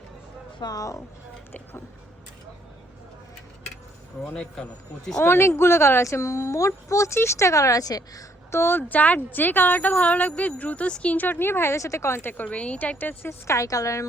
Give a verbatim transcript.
Wow দেখুন অনেক colour, অনেকগুলো কালার আছে, মোট পঁচিশটা কালার আছে। তো যার যে কালারটা ভালো লাগবে দ্রুত স্ক্রিনশট নিয়ে ভাইদের সাথে কন্ট্যাক্ট করবে। এইটা একটা হচ্ছে স্কাই কালারের